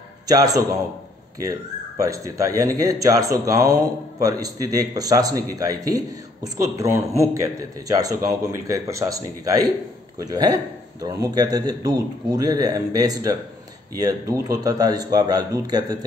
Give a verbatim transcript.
चार सौ गांव के पर स्थित था, यानी कि चार सौ गांव पर स्थित एक प्रशासनिक इकाई थी, उसको द्रोणमुख कहते थे। चार सौ गांव को मिलकर एक प्रशासनिक इकाई को जो है द्रोणमुख कहते थे। दूत, कुरियर या एम्बेसडर, यह दूत होता था जिसको आप राजदूत कहते थे।